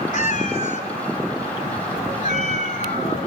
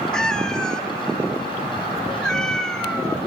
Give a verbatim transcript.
(no speech)